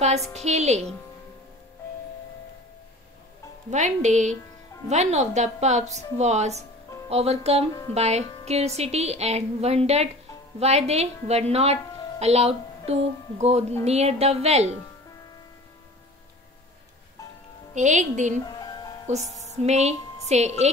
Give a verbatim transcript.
पास खेले। One day, one of the pups was overcome by curiosity and wondered why they were not allowed to go near the well. एक दिन उसमें से एक